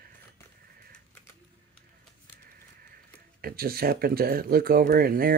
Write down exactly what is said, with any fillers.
it just happened to look over and there